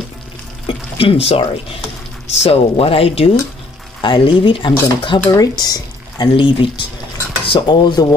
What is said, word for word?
Sorry. So what I do, I leave it, I'm going to cover it and leave it so all the